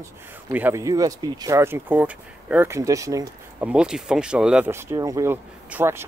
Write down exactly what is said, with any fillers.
We have a U S B charging port, air conditioning, a multifunctional leather steering wheel, traction